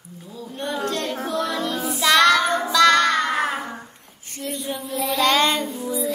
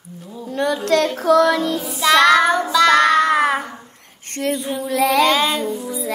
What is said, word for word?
Ne te connaissant pas, je voulais vous